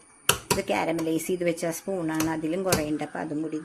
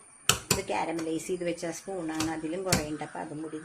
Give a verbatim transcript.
ഇത് കാരമലൈസ് ചെയ്ത് വെച്ച സ്പൂണാണ്, അതിലും കുറേ ഉണ്ട്. അപ്പോൾ അതും കൂടി